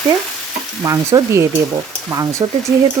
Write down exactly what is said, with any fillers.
মাংস দিয়ে দেব। মাংসতে যেহেতু